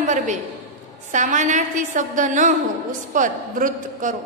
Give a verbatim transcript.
Number बे, समानार्थी शब्द न हो उस पर वृत्त करो।